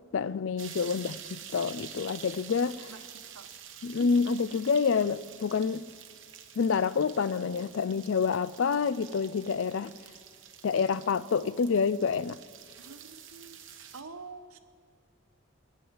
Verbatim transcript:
bakmi Jawa Mbah Gito gitu. Ada juga hmm, ada juga ya bukan bentar aku lupa namanya, bakmi Jawa apa gitu di daerah daerah Patok itu dia juga enak.